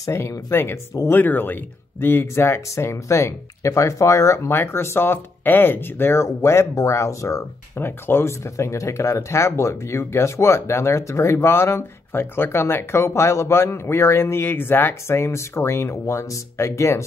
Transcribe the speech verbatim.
same thing. It's literally the exact same thing. If I fire up Microsoft Edge, their web browser, and I close the thing to take it out of tablet view, guess what? Down there at the very bottom, if I click on that Copilot button, we are in the exact same screen once again.